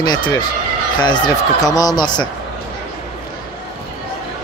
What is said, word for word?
Getirir. Xəzrəf komandası.